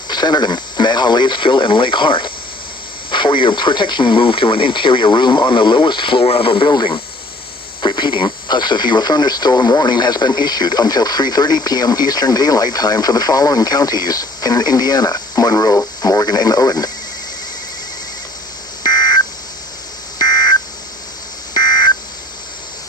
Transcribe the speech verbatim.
Sanderton, Mahal is still in Lake Hart. For your protection, move to an interior room on the lowest floor of a building. Repeating, a severe thunderstorm warning has been issued until three thirty p m Eastern Daylight Time for the following counties in Indiana: Monroe, Morgan, and Owen.